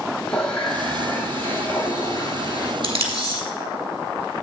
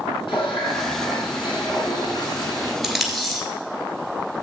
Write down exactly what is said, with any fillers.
(no speech)